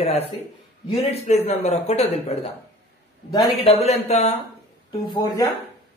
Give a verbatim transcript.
రాసి units place number ఒక్కటి వదిలిపెడదాం. దానికి డబుల్ ఎంత? టూ ఫోర్ జా